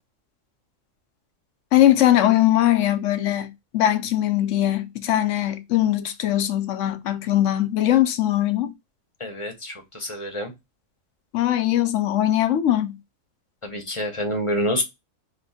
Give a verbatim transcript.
Hani bir tane oyun var ya böyle ben kimim diye bir tane ünlü tutuyorsun falan aklından. Biliyor musun o oyunu? Evet, çok da severim. Aa iyi o zaman oynayalım mı? Tabii ki efendim buyurunuz.